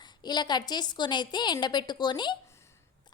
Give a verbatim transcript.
ఇలా కట్ చేసుకొని అయితే ఎండబెట్టుకొని